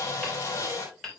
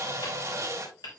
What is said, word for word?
(no speech)